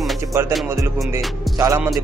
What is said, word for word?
మంచి బర్త్ని వదులుకుంది. చాలా మంది